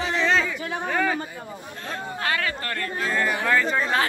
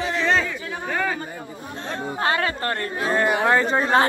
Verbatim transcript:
अरे तोरी